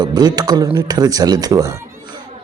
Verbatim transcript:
Brit colony ଠାରେ ଚାଲିଥିବା